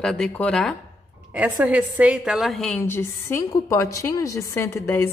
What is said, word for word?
para decorar. Essa receita ela rende cinco potinhos de cento e dez